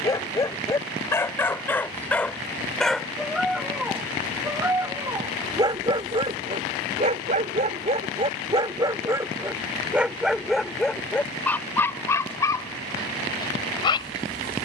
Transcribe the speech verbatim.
(no speech)